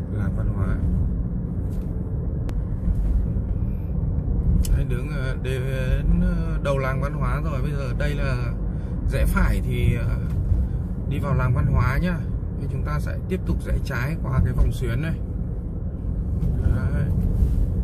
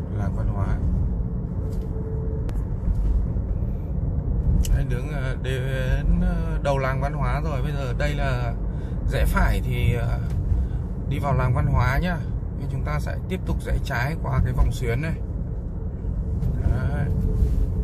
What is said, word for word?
làng văn hóa. Đấy, đứng đến đầu làng văn hóa rồi. Bây giờ đây là rẽ phải thì đi vào làng văn hóa nhá. Thì chúng ta sẽ tiếp tục rẽ trái qua cái vòng xuyến này. Đấy.